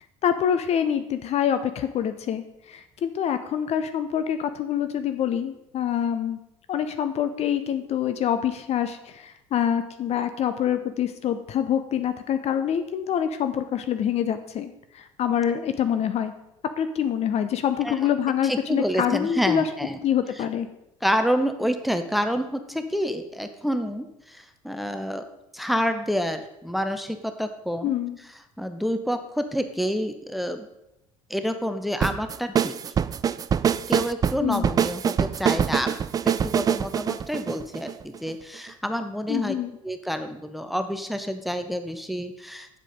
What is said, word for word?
তারপরও সে নির্দ্বিধায় অপেক্ষা করেছে। কিন্তু এখনকার সম্পর্কের কথাগুলো যদি বলি, আম অনেক সম্পর্কেই কিন্তু ওই যে অবিশ্বাস আ কিংবা একে অপরের প্রতি শ্রদ্ধা ভক্তি না থাকার কারণেই কিন্তু অনেক সম্পর্ক আসলে ভেঙে যাচ্ছে। আমার এটা মনে হয়। আপনার কি মনে হয় যে হ্যাঁ, সম্পর্কগুলো আপনি ভাঙার ঠিকই পেছনে বলেছেন। কারণগুলো হ্যাঁ, আসলে হ্যাঁ। কি হতে পারে? কারণ ওইটাই। কারণ হচ্ছে কি এখন আ ছাড় দেয়ার মানসিকতা কম। হুম, আ দুই পক্ষ থেকেই আ এরকম যে আমারটা ঠিক। কেউ একটু হুম, নমনীয় হতে চায় না। ব্যক্তিগত মতামতটাই বলছি আরকি যে আমার মনে হুম, হয় হুম, এই কারণগুলো। অবিশ্বাসের জায়গা বেশি।